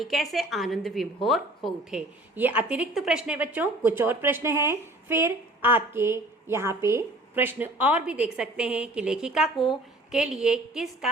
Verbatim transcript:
कैसे आनंद विभोर हो उठे। ये अतिरिक्त प्रश्न है बच्चों, कुछ और प्रश्न हैं। फिर आपके यहाँ पे प्रश्न और भी देख सकते हैं कि लेखिका को के लिए किसका